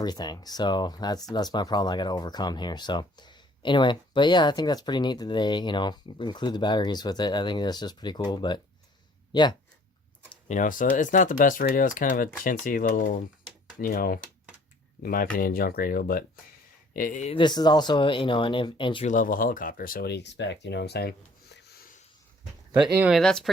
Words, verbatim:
everything. So that's that's my problem I got to overcome here. So anyway, but yeah, I think that's pretty neat that they, you know, include the batteries with it. I think that's just pretty cool. But yeah, you know, so it's not the best radio. It's kind of a chintzy little, you know, in my opinion, junk radio. But it, it, this is also, you know, an entry level helicopter. So what do you expect? You know what I'm saying? But anyway, that's pretty